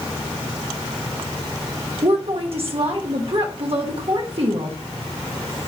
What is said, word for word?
We're going to slide in the brook below the cornfield.